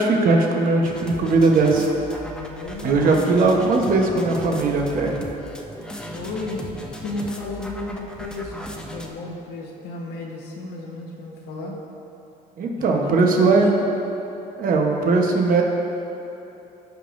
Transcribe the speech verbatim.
gratificante comer um tipo de comida dessa. Eu já fui lá algumas vezes com a minha família até. Tem uma média assim, mais ou menos, para falar? Então, o preço lá é, é o preço em média.